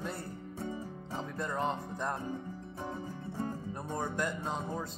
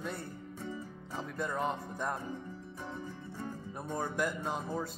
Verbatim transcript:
me. I'll be better off without it. No more betting on horses.